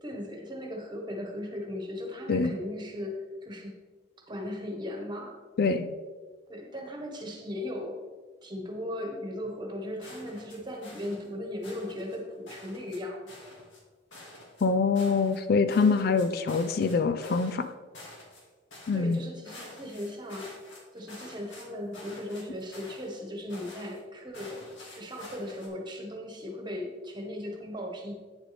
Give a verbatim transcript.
对对对，就那个合肥的衡水中学，就他们肯对。定是就是管得很严嘛。对。对，但他们其实也有挺多娱乐活动，就是他们就是在里面读的也没有觉得苦成那个样子。哦，所以他们还有调剂的方法。对，就是嗯。其实之前像就是之前他们衡水中学是确实就是你在课就上课的时候吃东西会被全年级通报批。